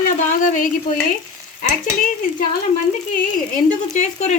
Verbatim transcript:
ఇలా బాగా వేగిపోయి యాక్చువల్లీ ఇది చాలా మందికి ఎందుకు చేసుకోరు